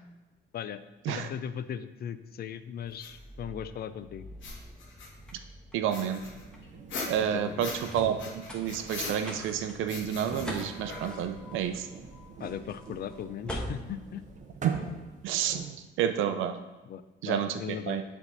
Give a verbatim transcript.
Olha, portanto eu vou ter que sair, mas foi um gosto falar contigo. Igualmente. Uh, pronto, desculpa lá, isso foi estranho, isso foi assim um bocadinho do nada, mas, mas pronto, olha, é isso. Ah, deu para recordar pelo menos. Então vá, já não te fiquei bem.